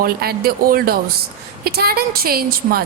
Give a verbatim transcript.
at the old house. It hadn't changed much.